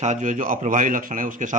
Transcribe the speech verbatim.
था जो जो अप्रभावी लक्षण है उसके साथ